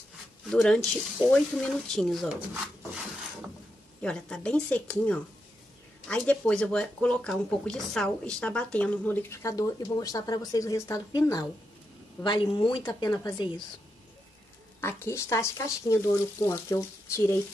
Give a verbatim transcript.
durante oito minutinhos, ó. E olha, tá bem sequinho, ó. Aí depois eu vou colocar um pouco de sal, estar batendo no liquidificador e vou mostrar pra vocês o resultado final. Vale muito a pena fazer isso. Aqui está as casquinhas do ouro com, ó, que eu tirei